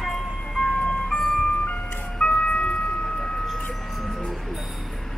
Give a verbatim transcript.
(no speech)